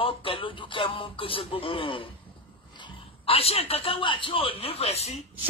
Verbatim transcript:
ọ̀pẹ lójú kẹ́ mú kése gbogbo ẹ̀. àṣẹ kankan wà tí ò nífẹ̀ẹ́ sí.